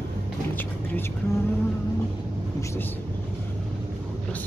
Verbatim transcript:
Гречка, гречка. Ну что здесь?